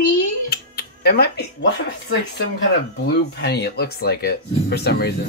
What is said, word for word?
It might be, what if it's like some kind of blue penny? It looks like it for some reason.